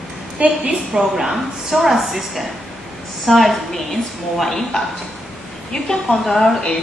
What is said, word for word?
Take this program, Storage System. Size means more impact. You can control it